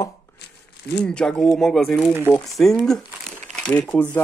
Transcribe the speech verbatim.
Ninjago magazin unboxing, méghozzá